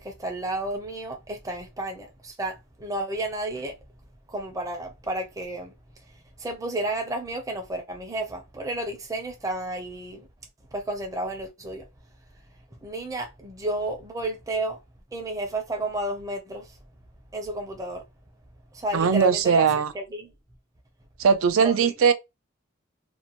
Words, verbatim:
que está al lado mío, está en España. O sea, no había nadie como para, para que se pusieran atrás mío que no fuera mi jefa. Porque los diseños estaban ahí, pues, concentrados en lo suyo. Niña, yo volteo y mi jefa está como a dos metros en su computador. O sea, Anda, o literalmente la sea, senté aquí. o sea, tú O sea, sentiste